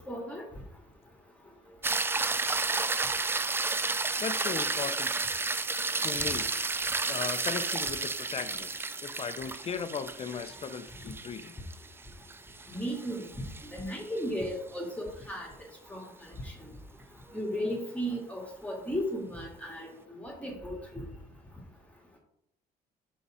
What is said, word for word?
Forward. That's so important to me, uh, connecting with the protagonist. If I don't care about them, I struggle to keep reading. Me too. The Nightingale also has a strong connection. You really feel out for these women and what they go through.